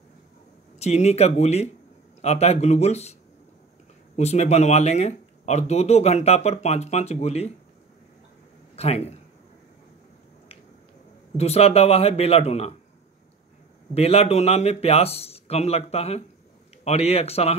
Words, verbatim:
चीनी का गोली आता है ग्लूबुल्स, उसमें बनवा लेंगे और दो दो घंटा पर पाँच पाँच गोली खाएंगे। दूसरा दवा है बेलाडोना। बेलाडोना में प्यास कम लगता है और ये अक्सर